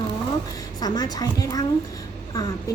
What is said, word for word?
เนาะสามารถใช้ได้ทั้งอ่าเป็น